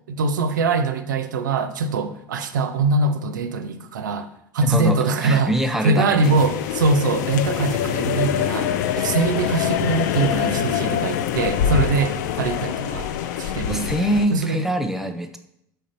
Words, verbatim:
えっと、そのフェラーリ乗りたい人が、ちょっと明日女の子とデートに行くから、初デートだから、見え張フェるたラめーリに。も、そうそう、レンタカーでくれないから、ごせんえんで貸してくれるっていうのが一日とか言って、それで借りたりとかしてる。ごせんえんフェラーリがめっちゃ